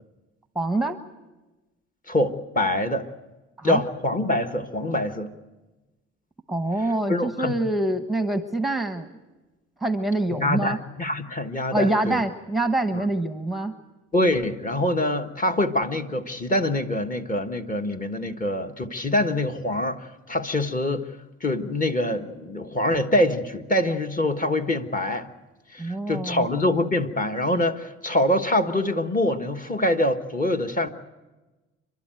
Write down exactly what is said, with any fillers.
黄的错，白的，叫啊？黄白色，黄白色，哦，就就是很是那个鸡蛋，它里面的油吗？鸭蛋，鸭蛋，鸭哦，蛋，对，鸭蛋，鸭蛋里面的油吗？对，然后呢，它会把那个皮蛋的那个、那个、那个里面的那个，就皮蛋的那个黄儿，它其实就那个黄儿也带进去，带进去之后它会变白，就炒了哦，之后会变白，然后呢，炒到差不多这个沫能覆盖掉所有的下